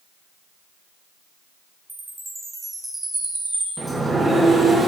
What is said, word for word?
(no speech)